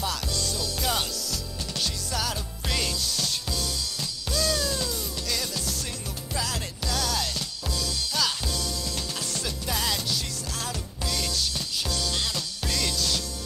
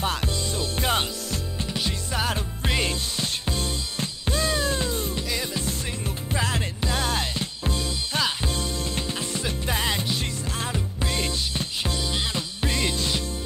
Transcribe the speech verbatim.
fight so cause she's out of reach. Woo! Every single Friday night, ha! I said that she's out of reach. She's out of reach.